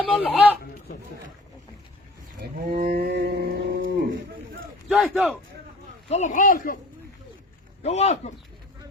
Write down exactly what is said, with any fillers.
الحق جيتوا صلوا بحالكم قواكم